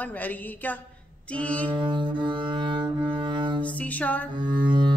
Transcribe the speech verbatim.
Ready, go. D, C sharp,